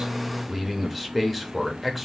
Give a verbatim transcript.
leaving of space for X